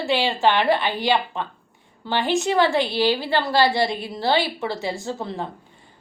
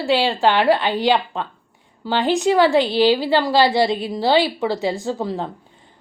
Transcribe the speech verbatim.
బయలుదేరుతాడు అయ్యప్ప. మహిషి వధ ఏ విధంగా జరిగిందో ఇప్పుడు తెలుసుకుందాం.